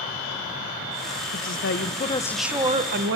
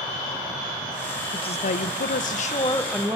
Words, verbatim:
It is that you put us ashore and